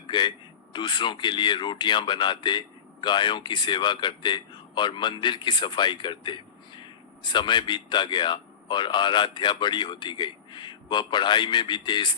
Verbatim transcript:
गए, दूसरों के लिए रोटियां बनाते, गायों की सेवा करते और मंदिर की सफाई करते। समय बीतता गया और आराध्या बड़ी होती गई। वह पढ़ाई में भी तेज